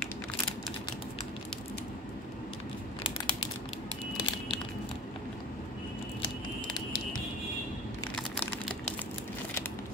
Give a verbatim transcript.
(no speech)